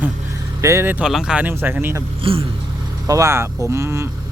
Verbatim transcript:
เดี๋ยวได้ถอดหลังคานี่มาใส่คันนี้ครับ เพราะว่าผม